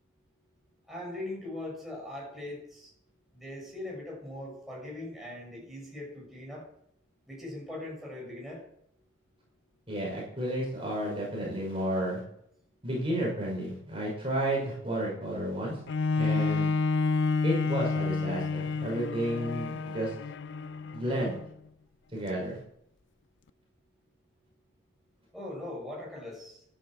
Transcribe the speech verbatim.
I'm leaning towards uh, art plates. They seem a bit of more forgiving and easier to clean up, which is important for a beginner. Yeah, acrylics are definitely more beginner friendly. I tried watercolor once and it was a disaster. Everything just blend together. Oh no, watercolors.